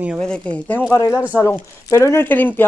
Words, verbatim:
Ve de que tengo que arreglar el salón, pero no hay que limpiar.